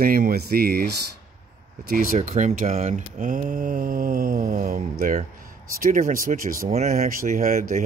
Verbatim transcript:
Same with these, but these are crimped on. Um, there. It's two different switches. The one I actually had, they